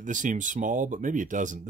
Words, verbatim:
This seems small, but maybe it doesn't.